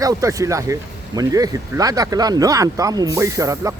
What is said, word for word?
गाव तहसील आहे. म्हणजे इथला दाखला न आणता मुंबई शहरातला